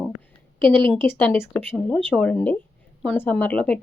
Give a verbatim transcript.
కింద లింక్ ఇస్తాను డిస్క్రిప్షన్లో, చూడండి. మొన్న సమ్మర్లో పెట్టి